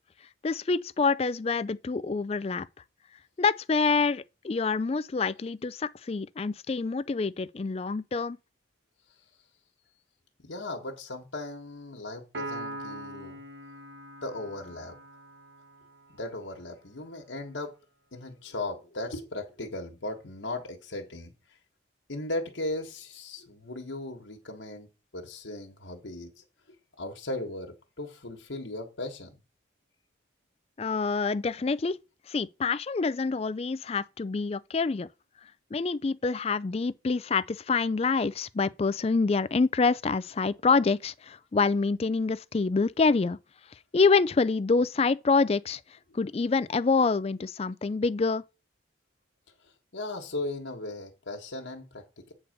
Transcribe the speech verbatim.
The sweet spot is where the two overlap. That's where you are most likely to succeed and stay motivated in long term. Yeah, but sometimes life doesn't give you the overlap. That overlap. You may end up in a job that's practical but not exciting. In that case, would you recommend pursuing hobbies outside work to fulfill your passion? Uh, definitely. See, passion doesn't always have to be your career. Many people have deeply satisfying lives by pursuing their interest as side projects while maintaining a stable career. Eventually, those side projects could even evolve into something bigger. Yeah, so in a way, passion and practical.